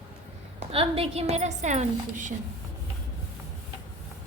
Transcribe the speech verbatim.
अब देखिए मेरा सेवन क्वेश्चन।